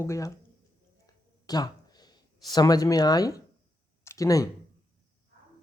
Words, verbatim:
हो गया। क्या समझ में आई कि नहीं?